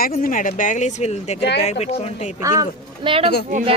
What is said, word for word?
Bag ఉంది madam, bag లేసి వీళ్ళ దగ్గర బ్యాగ్ పెట్టుకుంటే అయిపోయింది.